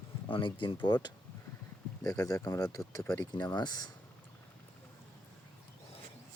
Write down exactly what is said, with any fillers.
অনেক দিন পর, দেখা যাক আমরা ধরতে পারি কিনা মাছ।